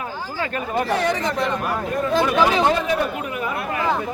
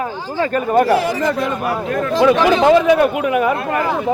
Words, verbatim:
சொன்னா கேளுங்க வாங்க.